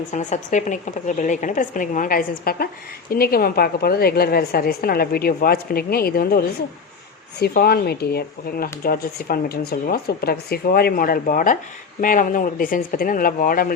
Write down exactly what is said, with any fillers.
Channel subscribe பண்ணிக்கங்க, பக்கத்தில் bell ஐக்கானை ப்ரெஸ் பண்ணிக்கோங்க. கலெக்ஷன்ஸ் பார்க்கலாம். இன்றைக்கி நம்ம பார்க்க போகிறது ரெகுலர் வேர் சாரீஸ் தான். நல்லா வீடியோ வாட்ச் பண்ணிக்கோங்க. இது வந்து ஒரு சிஃபான் மெட்டீரியல், ஓகேங்களா? ஜார்ஜெட் சிஃபான் மெட்டீரியல்னு சொல்லுவோம். சூப்பராக சிஃபாரி மாடல் பார்டர். மேலே வந்து உங்களுக்கு டிசைன்ஸ் பார்த்தீங்கன்னா நல்லா பார்டர்